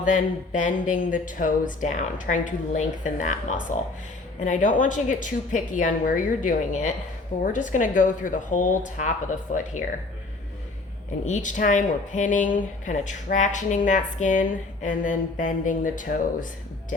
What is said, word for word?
Then bending the toes down, trying to lengthen that muscle. And I don't want you to get too picky on where you're doing it, but we're just gonna go through the whole top of the foot here. And each time we're pinning, kind of tractioning that skin and then bending the toes